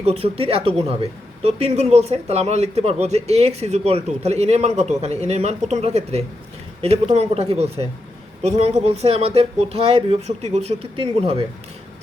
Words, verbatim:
গতিশক্তির এত গুণ হবে, তো তিন গুণ বলছে, তাহলে আমরা লিখতে পারবো যে এক্স ইজ ইকুয়াল টু, তাহলে এন এর মান কত, এখানে এন এর মান প্রথমটার ক্ষেত্রে এই যে প্রথম অঙ্কটা কি বলছে, প্রথম অঙ্ক বলছে আমাদের কোথায় বিভব শক্তি গতিশক্তির তিন গুণ হবে।